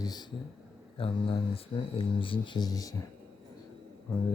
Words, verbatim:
çizgisi, yanların ismi elimizin çizgisi.